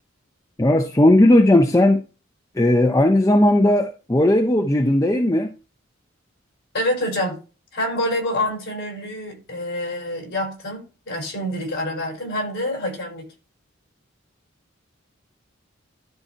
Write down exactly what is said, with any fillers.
Ya Songül hocam sen e, aynı zamanda voleybolcuydun değil mi? Evet hocam. Hem voleybol antrenörlüğü e, yaptım. Yani şimdilik ara verdim. Hem de hakemlik.